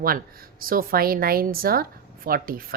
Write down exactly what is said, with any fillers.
one. So five nines are forty-five.